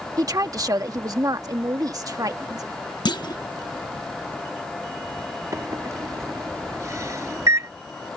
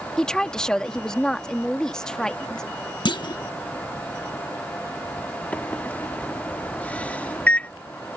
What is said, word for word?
He tried to show that he was not in the least frightened.